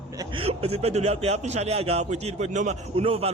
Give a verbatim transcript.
Usipende uliako yapisha lea gapo chini noma unova